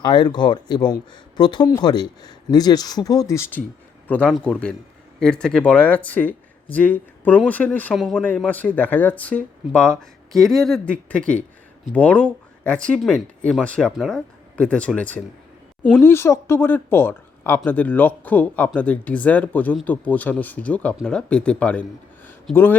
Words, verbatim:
আয়ের ঘর এবং প্রথম ঘরে নিজের শুভ দৃষ্টি প্রদান করবেন। এর থেকে বলা যাচ্ছে যে প্রমোশনের সম্ভাবনা এ মাসে দেখা যাচ্ছে বা কেরিয়ারের দিক থেকে বড় অ্যাচিভমেন্ট এ মাসে আপনারা পেতে চলেছেন। উনিশ অক্টোবরের পর আপনাদের লক্ষ্য, আপনাদের ডিজায়ার পর্যন্ত পৌঁছানোর সুযোগ আপনারা পেতে পারেন। গ্রহের